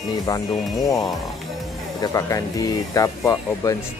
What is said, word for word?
Ni Bandung Muar. Dapatkan di Tapak Urban Store.